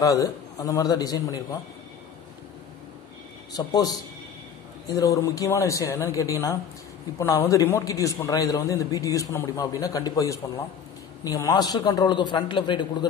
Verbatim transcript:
அது அந்த மாதிரி தான் டிசைன் பண்ணியிருக்கோம். சப்போஸ் இதில் ஒரு முக்கியமான விஷயம் என்னென்னு கேட்டிங்கன்னா, இப்போ நான் வந்து ரிமோட் கிட் யூஸ் பண்ணுறேன், இதில் வந்து இந்த பீட் யூஸ் பண்ண முடியுமா அப்படின்னா கண்டிப்பாக யூஸ் பண்ணலாம். நீங்கள் மாஸ்டர் கண்ட்ரோலுக்கு ஃப்ரண்ட் லெஃப்ட் ரைட்டு கொடுக்குறது